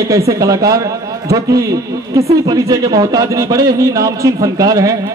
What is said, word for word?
एक ऐसे कलाकार जो कि किसी परिचय के मोहताज नहीं, बड़े ही नामचीन फनकार हैं।